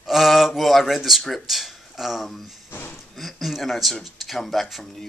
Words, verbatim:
Uh, well, I read the script, um, and I'd sort of come back from New